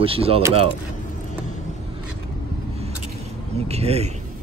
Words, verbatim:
what she's all about. Okay.